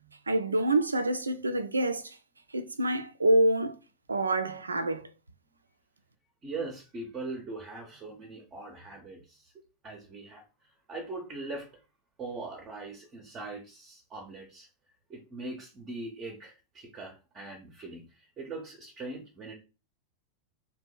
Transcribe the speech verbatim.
I don't suggest it to the guest. It's my own odd habit. Yes, people do have so many odd habits as we have. I put leftover rice inside s- omelets. It makes the egg thicker and filling. It looks strange when it